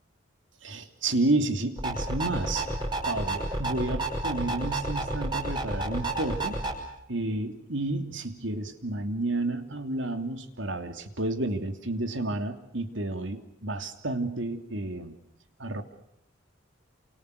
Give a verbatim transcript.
Sí, sí, sí. Es más, Pablo, voy a poner en este instante a preparar un poco eh, y si quieres, mañana hablamos para ver si puedes venir el fin de semana y te doy bastante eh, arroz.